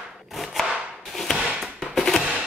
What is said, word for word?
(no speech)